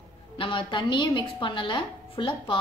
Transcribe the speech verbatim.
நம்ம தண்ணியே மிக்ஸ் பண்ணல, ஃபுல்லா